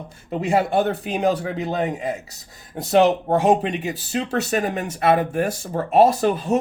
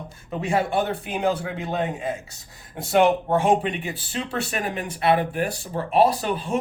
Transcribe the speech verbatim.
but we have other females who are going to be laying eggs. And so we're hoping to get super cinnamons out of this. We're also hoping